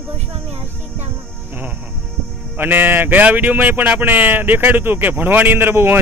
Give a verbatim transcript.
ગોસ્વામી હર્ષિતામાં. અને ગયા વિડીયોમાં પણ આપણે દેખાડ્યું હતું કે ભણવાની અંદર બહુ